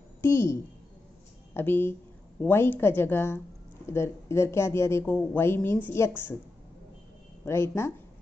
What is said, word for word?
T. अभी Y का जगह इधर इधर क्या दिया देखो, वाई मीन्स एक्स, राइट ना।